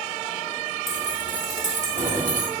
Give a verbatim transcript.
You